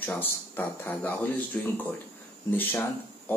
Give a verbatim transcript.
chance that Rahul is doing good. Nishant